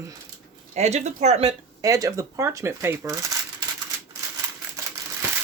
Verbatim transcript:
edge of the parchment, edge of the parchment paper